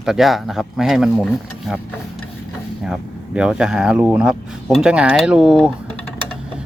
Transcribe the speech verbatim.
ตัดหญ้านะครับไม่ให้มันหมุนนะครับนะครับเดี๋ยวจะหารูนะครับผมจะหงายรู